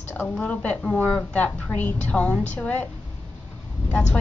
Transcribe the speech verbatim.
a little bit more of that pretty tone to it. That's why